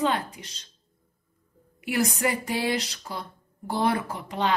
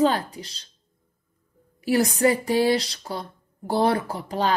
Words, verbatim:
shvatiš ili sve teško, gorko, plaš.